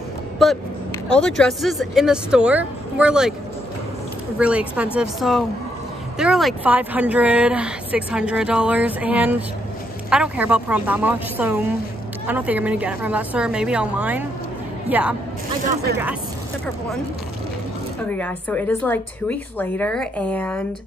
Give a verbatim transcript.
but all the dresses in the store were like really expensive. So they were like five hundred, six hundred dollars, and I don't care about prom that much, so I don't think I'm gonna get it from that store. Maybe online. Yeah, I got the dress, the purple one. Okay guys, so it is like two weeks later, and